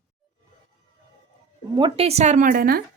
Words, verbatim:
ಮೊಟ್ಟೆ ಸಾರು ಮಾಡೋಣ.